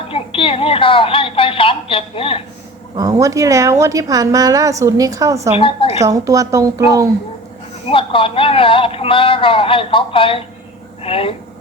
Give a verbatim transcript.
เมื่อกี้นี่ก็ให้ไปสามเจ็ดเนี่ยอ๋องวดที่แล้วงวดที่ผ่านมาล่าสุดนี่เข้าสองสองตัวตรงตรงงวดก่อนนั่นแหละอาตมาก็ให้เขาไป